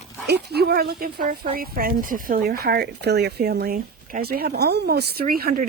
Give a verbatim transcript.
if you are looking for a furry friend to fill your heart, fill your family, guys, we have almost three hundred